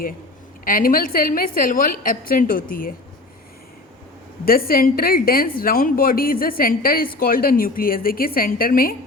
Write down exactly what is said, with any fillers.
Animal cell में cell wall absent होती है। The central dense round body is the centre is called the nucleus. देखिए centre में